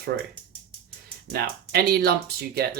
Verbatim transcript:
three. Now, any lumps you get